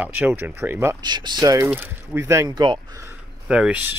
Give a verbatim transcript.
about children pretty much. So we've then got various